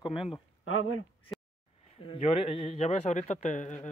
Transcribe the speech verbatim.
comiendo. Ah, bueno. Sí. Yo, ya ves, ahorita te...